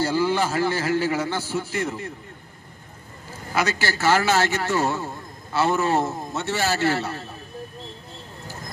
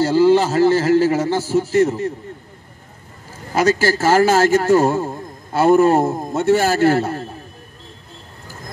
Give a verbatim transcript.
ಎಲ್ಲ ಹಳ್ಳಿ ಹಳ್ಳಿಗಳನ್ನ ಸುತ್ತಿದ್ರು. ಅದಕ್ಕೆ ಕಾರಣ ಆಗಿದ್ದು ಅವರು ಮದುವೆ ಆಗಲಿಲ್ಲ.